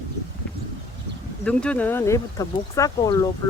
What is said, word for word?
능주는 예부터 목사골로 불러